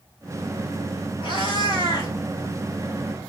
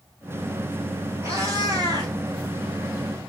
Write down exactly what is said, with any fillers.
(no speech)